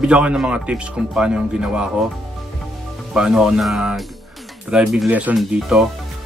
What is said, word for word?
Bigyan ko ng mga tips kung paano yung ginawa ko, paano ako nag driving lesson dito